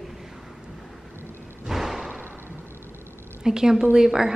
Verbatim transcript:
I can't believe our